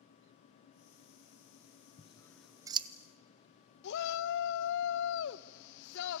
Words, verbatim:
So